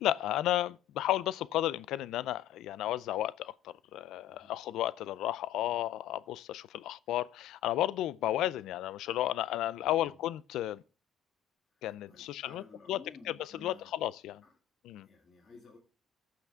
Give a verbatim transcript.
لأ، أنا باحاول بس بقدر الإمكان إن أنا يعني أوزّع وقت أكتر، آه، آخُد وقت للراحة آه، أبُص أشوف الأخبار، أنا برضه باوازن، يعني أنا مش اللي هو أنا أنا الأول إمم. كنت كان السوشيال ميديا بتاخد وقت كتير، بس دلوقتي خلاص يعني. إمم. يعني عايز أقول